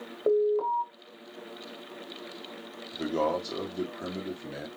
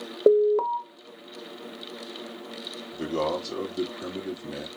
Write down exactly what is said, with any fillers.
The gods of the primitive man